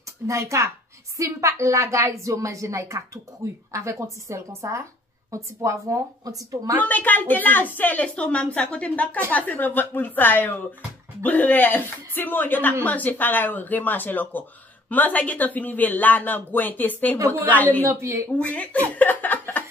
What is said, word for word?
Naika, si m'pas la guys, yo mange naika tout cru avec un petit sel comme ça, un petit poivron, un petit tomate. Non mais qualité la sel l'estomac ça côté m't'a passer dans votre moun ça yo. Bref, Simon yo t'a mangé fara yo remanger loko. Man ça qui t'a fini là dans gros intestin mon crâne. Oui.